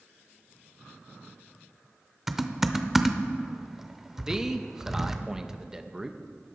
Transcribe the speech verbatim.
D, said I, pointing to the dead brute.